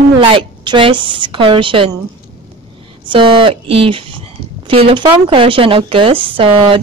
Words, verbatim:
like trace corrosion. So if filiform corrosion occurs, so